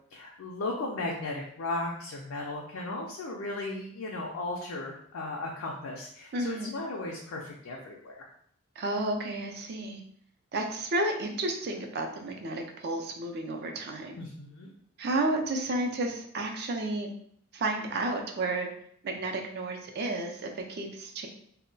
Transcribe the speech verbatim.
Local magnetic rocks or metal can also really, you know, alter uh, a compass. So it's not always perfect everywhere. That's really interesting about the magnetic poles moving over time. How do scientists actually find out where magnetic north is if it keeps changing?